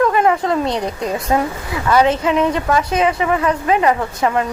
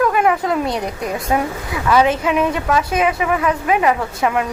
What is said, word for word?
ওখানে আসলে মেয়ে দেখতে গেছেন। আর এখানে যে পাশে আসে আমার হাজব্যান্ড আর হচ্ছে আমার